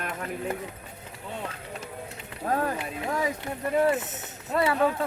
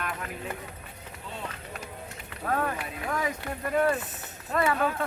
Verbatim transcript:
আমরা